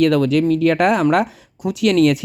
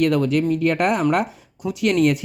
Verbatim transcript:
দিয়ে দেবো যে মিডিয়াটা আমরা খুঁচিয়ে নিয়েছি